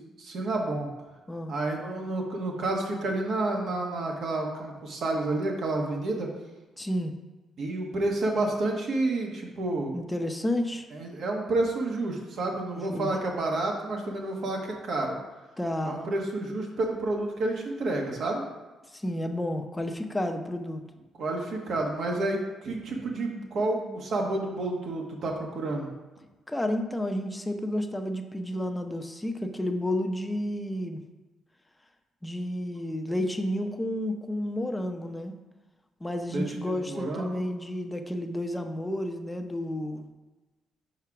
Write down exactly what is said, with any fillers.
Cinnabon. Hum. Aí no, no, no caso fica ali na, na, naquela Campos Salles ali, aquela avenida. Sim. E o preço é bastante, tipo... Interessante? É, é um preço justo, sabe? Não vou justo. falar que é barato, mas também não vou falar que é caro. Tá. É um preço justo pelo produto que ele te entrega, sabe? Sim, é bom. Qualificado o produto. Qualificado. Mas aí, que tipo de... Qual o sabor do bolo tu, tu tá procurando? Cara, então, a gente sempre gostava de pedir lá na Docica aquele bolo de... De leite ninho com, com morango, né? Mas a gente gosta também de daquele Dois Amores, né? Do...